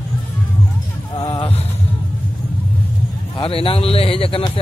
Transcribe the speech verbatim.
Hari nang leh je kana